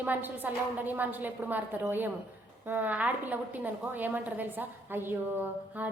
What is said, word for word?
మనుషులు సల్లా ఉండని మనుషులు ఎప్పుడు మారుతారో ఏమో. ఆడపిల్ల పుట్టిందనుకో ఏమంటారు తెలుసా, అయ్యో